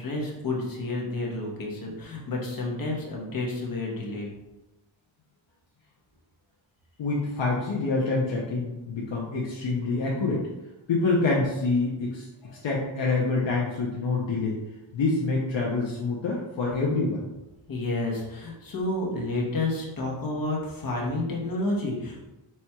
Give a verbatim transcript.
friends would share their location, but sometimes updates were delayed. With five G, real-time tracking become extremely accurate. People can see ex- exact arrival times with no delay. This make travel smoother for everyone. Yes, so let us talk about farming technology.